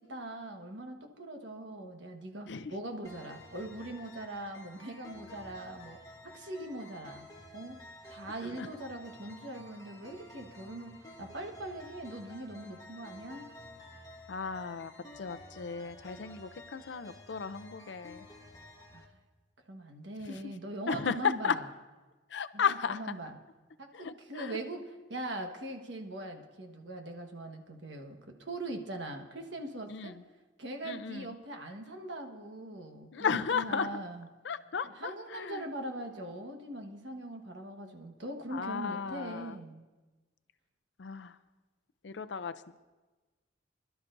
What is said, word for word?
나 얼마나 똑부러져. 내가 네가 뭐가 모자라? 얼굴이 모자라, 몸매가 모자라, 뭐 학식이 모자라. 어? 다 일도 잘하고 돈도 잘 버는데 왜 이렇게 결혼을 나 빨리빨리 해. 너 눈이 너무 높은 거 아니야? 아, 맞지, 맞지. 잘생기고 키 큰 사람이 없더라, 한국에. 그러면 안 돼. 너 영화 그만 봐. 영화 그만 봐. 아, 그, 그 외국, 야, 그, 걔 뭐야, 걔 누구야? 내가 좋아하는 그 배우. 그 토르 있잖아. 크리스 햄스워스? 응, 응, 걔가 네 응. 옆에 안 산다고. 그 남자가. 한국 남자를 바라봐야지. 어디 막 이상형을 바라봐가지고. 너 그럼 결혼 못 아, 해. 아, 이러다가 진짜